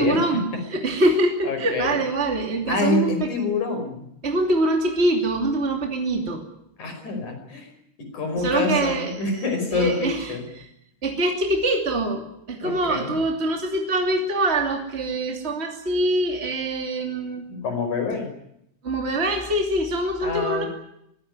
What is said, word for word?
Tiburón. Ok. Vale, vale. El Ah, pezón es es, un es pe- tiburón. es un tiburón chiquito, es un tiburón pequeñito. Ala. ¿Y cómo Solo cazan que esos eh, bichos? es que es chiquitito. Es Ok. como, tú, tú no sé si tú has visto a los que son así, em, Como bebé. como bebés, sí, sí, son, son tiburones Ah,